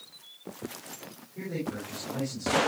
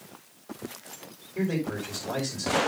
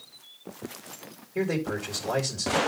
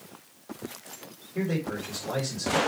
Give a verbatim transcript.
Here they purchased licenses